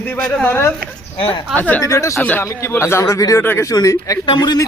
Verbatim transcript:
আমরা ভিডিওটাকে শুনি। একটা মুড়ি